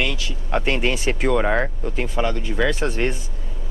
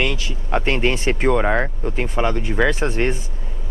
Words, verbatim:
A tendência é piorar. Eu tenho falado diversas vezes